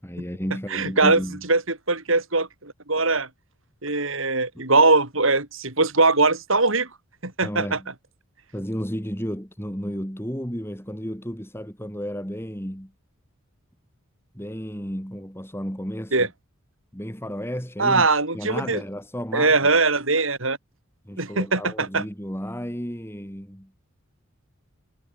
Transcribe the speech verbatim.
Aí a gente faz... Cara, se tivesse feito podcast igual agora, é, igual, é, se fosse igual agora, vocês estavam ricos. Não, é. Fazia uns vídeos de, no, no YouTube, mas quando o YouTube, sabe, quando era bem, bem, como eu posso falar no começo? É. Bem faroeste, aí, ah, não tinha nada, muito... era só mato. É, era bem... Uhum. A gente colocava um vídeo lá e